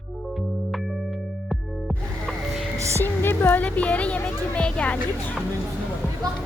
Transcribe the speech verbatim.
Şimdi böyle bir yere yemek yemeye geldik.